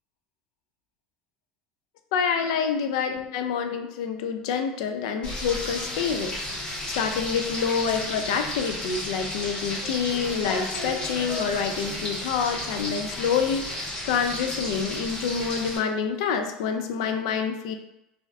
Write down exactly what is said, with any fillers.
That's why I like dividing my mornings into gentle and focused phases, starting with low effort activities like making tea, light stretching, or writing few thoughts, and then slowly transitioning into more demanding tasks once my mind feels